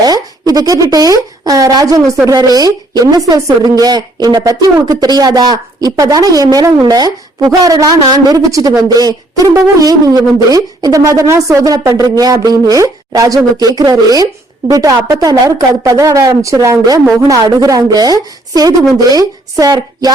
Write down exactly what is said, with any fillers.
இத கேட்டுட்டு ராஜாங்க சொல்றாரு, என்ன சார் சொல்றீங்க, என்னை பத்தி உங்களுக்கு தெரியாதா? இப்பதானே என் மேல உள்ள புகாரெல்லாம் நான் நிரூபிச்சுட்டு வந்தேன், திரும்பவும் ஏன் நீங்க வந்து இந்த மாதிரிலாம் சோதனை பண்றீங்க அப்படின்னு ராஜாங்க கேக்குறாரு. இப்படிட்டு அப்பதான் எல்லாரும் பதற ஆரம்பிச்சுறாங்க. மோகனை அழுகுறாங்க. சேது வந்து, சார்